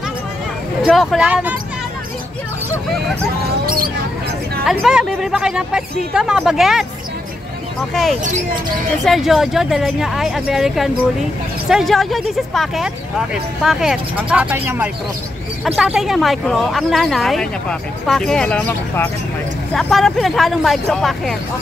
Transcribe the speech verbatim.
Joke lang. Ano ba yan? Bibili ba kayo ng pets dito, mga bagets? Okay. Si Sir Jojo, dala niya ay American Bully. Sir Jojo, this is Pocket? Pocket. Pocket. Ang tatay niya micro. Ang tatay niya micro, oh, ang nanay? Nanay niya Pocket. Pocket. Hindi ko alam kung Pocket micro. So, parang pinaghalong micro, oh. Pocket.